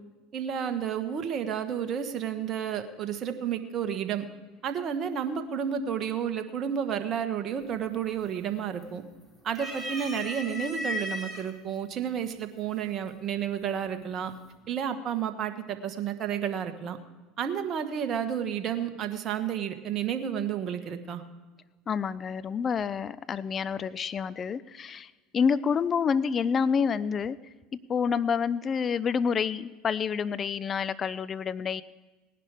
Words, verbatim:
இல்ல அந்த ஊர்ல ஏதாவது ஒரு சிறந்த ஒரு சிறப்புமிக்க ஒரு இடம். அது வந்து நம்ம குடும்பத்தோடயோ, இல்ல குடும்ப வரலாறோடையோ தொடர்புடைய ஒரு இடமா இருக்கும். அத பத்தின நெறைய நினைவுகள் நமக்கு இருக்கும். சின்ன வயசுல போன ஞா நினைவுகளா இருக்கலாம். இல்ல அப்பா, அம்மா, பாட்டி, தாத்தா சொன்ன கதைகளா இருக்கலாம். அந்த மாதிரி ஏதாவது ஒரு இடம், அது சார்ந்த இ நினைவு வந்து உங்களுக்கு இருக்கா? ஆமாங்க. ரொம்ப அருமையான ஒரு விஷயம் அது. எங்க குடும்பம் வந்து எல்லாமே வந்து இப்போ நம்ப வந்து விடுமுறை, பள்ளி விடுமுறைலாம் இல்ல கல்லூரி விடுமுறை